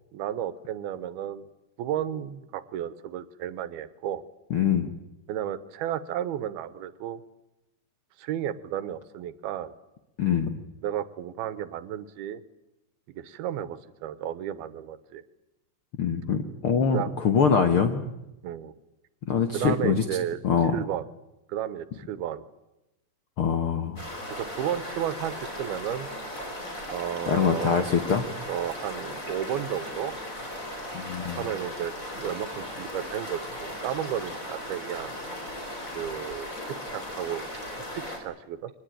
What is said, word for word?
나는 어떻게 했냐면은 두 번 갖고 연습을 제일 많이 했고 음. 왜냐면 채가 짧으면 아무래도 스윙에 부담이 없으니까 음. 내가 공부한 게 맞는지 이게 실험해 볼 수 있잖아. 어느 게 맞는 건지. 음. 어, 구 번 아이언? 음. 나는 그 다음에 어디 이제 어. 칠 번. 그 다음에 이제 칠 번. 어. 그래서 두 번 치면 할 수 있으면은 어, 다른 거 다 할 수 있다? 어, 한 오 번 정도 음. 하면 이제 웬만큼 준비가 된 거죠. 남은 거는 자세히 한 그 스틱샷하고 스틱샷이거든.